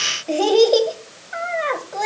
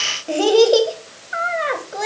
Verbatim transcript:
Ah,